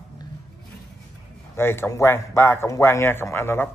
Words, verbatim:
Đây cộng quang, ba cộng quang nha, cộng analog.